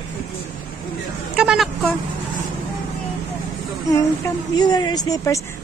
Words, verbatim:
Come anak ko. Mm, come, you wear your slippers.